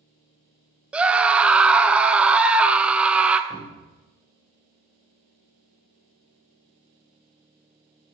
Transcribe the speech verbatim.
(no speech)